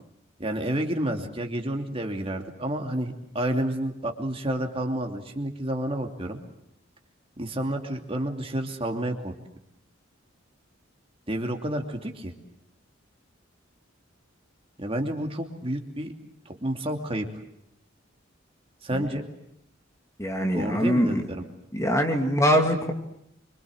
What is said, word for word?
Yani eve girmezdik ya. Gece on ikide eve girerdik. Ama hani ailemizin aklı dışarıda kalmazdı. Şimdiki zamana bakıyorum. İnsanlar çocuklarını dışarı salmaya korkuyor. Devir o kadar kötü ki. Ya bence bu çok büyük bir toplumsal kayıp. Sence? Yani Doğru değil mi an, dediklerim? yani bazı ko-